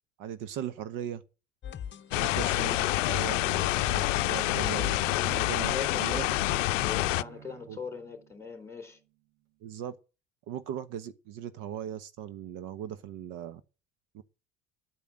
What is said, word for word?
عندي تمثال الحرية. احنا كده هنتصور هناك، تمام ماشي. بالظبط. وممكن نروح جزي- جزيرة هاواي يا اسطى اللي موجودة في ال